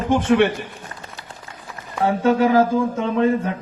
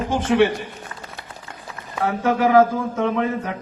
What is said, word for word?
खूप शुभेच्छा. अंतःकरणातून तळमळीने